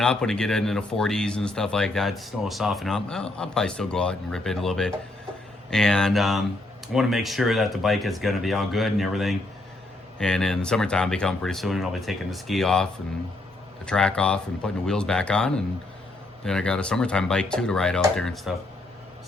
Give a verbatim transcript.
up when I get into the forties and stuff like that, snow will soften up. I'll, I'll probably still go out and rip it a little bit. And um, I want to make sure that the bike is going to be all good and everything. And in the summertime, be coming pretty soon, and I'll be taking the ski off and the track off and putting the wheels back on. And then I got a summertime bike too to ride out there and stuff.